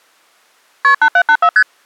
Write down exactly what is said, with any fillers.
(no speech)